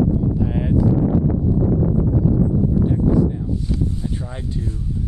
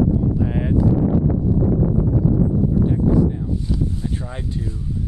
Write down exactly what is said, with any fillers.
foam pads to protect the stem. I tried to